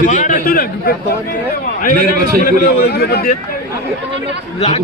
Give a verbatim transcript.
player বাছাই করে